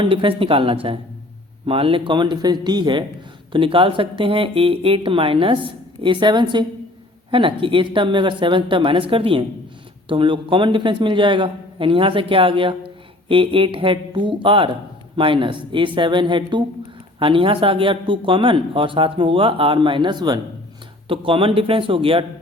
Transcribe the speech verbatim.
Difference निकालना चाहें, मान लें कॉमन डिफरेंस डी है, तो निकाल सकते हैं ए एट माइनस ए सेवन से, है ना, कि एथ टर्म में अगर सेवन टर्म माइनस कर दिए तो हम लोग कॉमन डिफरेंस मिल जाएगा। एंड यहाँ से क्या आ गया, ए एट है to are minus A seven है टू, और यहाँ से आ गया टू कॉमन और साथ में हुआ आर माइनस वन, तो कॉमन डिफरेंस हो गया